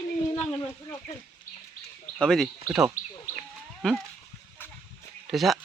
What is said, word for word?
เอาไปดิคือเท่าหืมเดี๋ยวซะ